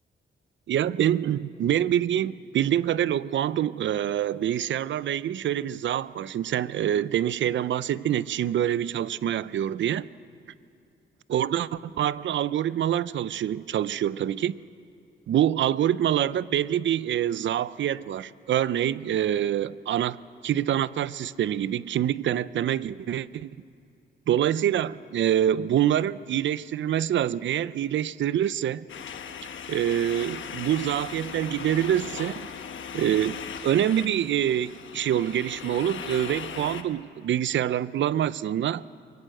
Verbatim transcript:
Ya benim, benim bildiğim, bildiğim kadarıyla o kuantum e, bilgisayarlarla ilgili şöyle bir zaaf var. Şimdi sen e, demin şeyden bahsettin ya, Çin böyle bir çalışma yapıyor diye. Orada farklı algoritmalar çalışıyor, çalışıyor tabii ki. Bu algoritmalarda belli bir e, zafiyet var. Örneğin e, ana, kilit anahtar sistemi gibi, kimlik denetleme gibi. Dolayısıyla e, bunların iyileştirilmesi lazım. Eğer iyileştirilirse, e, bu zafiyetler giderilirse e, önemli bir e, şey olur, gelişme olur. E, ve kuantum bilgisayarların kullanma açısından